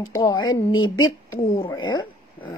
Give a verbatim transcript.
to eh, nibit turo ya.